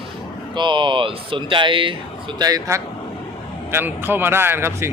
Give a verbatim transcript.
ก็สนใจสนใจทักกันเข้ามาได้นะครับสิ่ง